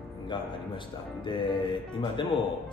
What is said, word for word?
がありました。で今でも